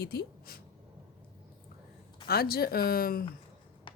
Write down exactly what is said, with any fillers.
थी। आज